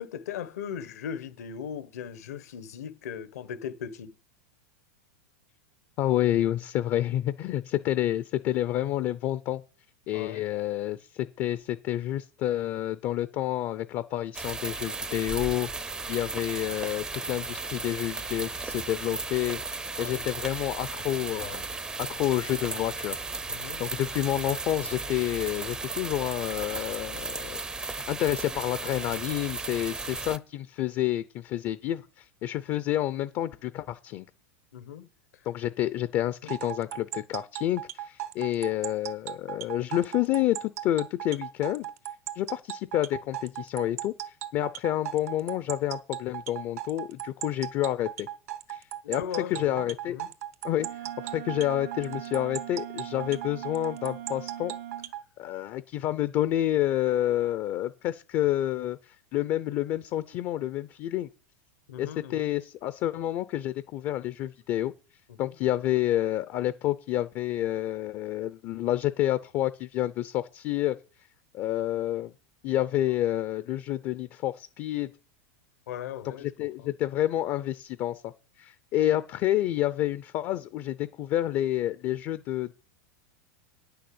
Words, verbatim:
Tu étais un peu jeu vidéo ou bien jeu physique euh, quand tu étais petit. Ah ouais, Younes, c'est vrai. C'était les, c'était les, vraiment les bons temps. Et Ouais. euh, c'était, c'était juste euh, dans le temps avec l'apparition des jeux vidéo, il y avait euh, toute l'industrie des jeux vidéo qui se développait. Et j'étais vraiment accro, euh, accro aux jeux de voiture. Donc depuis mon enfance, j'étais, j'étais toujours euh, intéressé par l'adrénaline. C'est, c'est ça qui me faisait, qui me faisait vivre. Et je faisais en même temps du karting. Mhm. Donc j'étais j'étais inscrit dans un club de karting et euh, je le faisais toutes, toutes les week-ends. Je participais à des compétitions et tout, mais après un bon moment, j'avais un problème dans mon dos, du coup j'ai dû arrêter. Et Je après vois, que je j'ai vois. arrêté, Mhm. oui, après que j'ai arrêté, je me suis arrêté, j'avais besoin d'un passe-temps euh, qui va me donner euh, presque le même, le même sentiment, le même feeling. Et Mhm, mhm, c'était à ce moment que j'ai découvert les jeux vidéo. Donc, mhm. il y avait, euh, à l'époque, il y avait euh, la G T A trois qui vient de sortir. Euh, il y avait euh, le jeu de Need for Speed. Ouais, Donc, ouais, je j'étais, comprends. j'étais vraiment investi dans ça. Et après, il y avait une phase où j'ai découvert les, les jeux de,